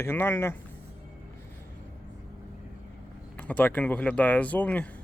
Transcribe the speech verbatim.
Оригінальне. Отак він виглядає ззовні.